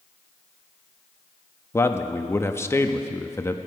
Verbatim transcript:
Gladly we would have stayed with you if it had